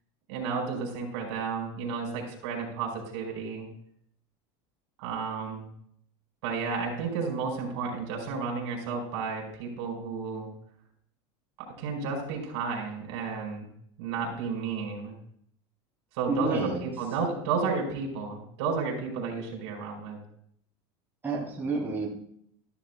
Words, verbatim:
And I'll do the same for them. You know, it's like spreading positivity. Um, but yeah, I think it's most important just surrounding yourself by people who uh, can just be kind and not be mean. So those are the people. Yes, Those those are your people. Those are your people that you should be around with. absolutely.